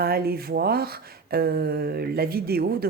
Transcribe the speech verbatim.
à aller voir euh, la vidéo de